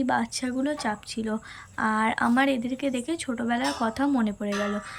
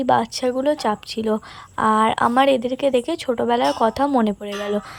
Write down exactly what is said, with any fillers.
বাচ্চাগুলো চাপছিল। আর আমার এদেরকে দেখে ছোটোবেলার কথা মনে পড়ে গেল।